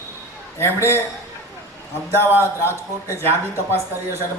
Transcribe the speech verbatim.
એમણે અમદાવાદ, રાજકોટ કે જ્યાં બી તપાસ કરી હશે